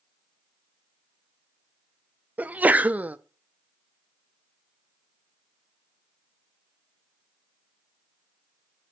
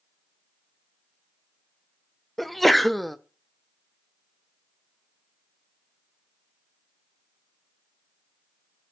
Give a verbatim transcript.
(no speech)